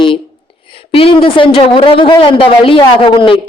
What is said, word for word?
பிரிந்து சென்ற உறவுகள் அந்த வழியாக உன்னை